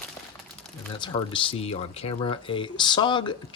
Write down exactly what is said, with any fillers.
and that's hard to see on camera, a S O G